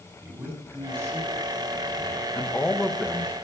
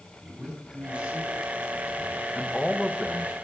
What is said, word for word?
And all of them